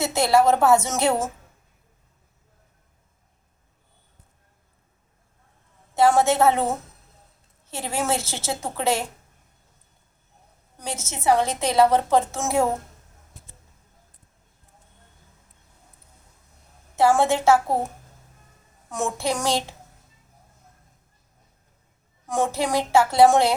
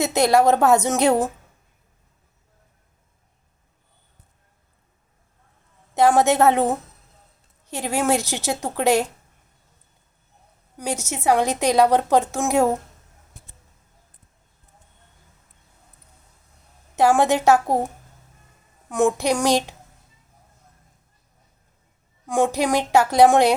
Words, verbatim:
ते तेलावर भाजून घेऊ. त्यामध्ये घालू हिरवी मिरचीचे तुकडे. मिरची चांगली तेलावर परतून घेऊ. त्यामध्ये टाकू मोठे मीठ. मोठे मीठ टाकल्यामुळे